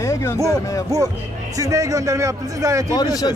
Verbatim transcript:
Neye gönderme bu, yapıyor? Bu, siz neye gönderme yaptınız? Gayet iyi biliyorsunuz.